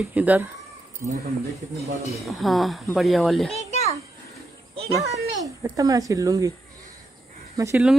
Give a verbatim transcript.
इधर हाँ बढ़िया वाले बेटा मैं सिल लूंगी मैं सिल लूंगी